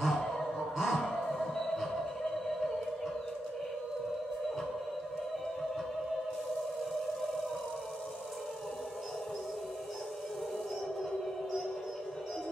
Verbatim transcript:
(no speech)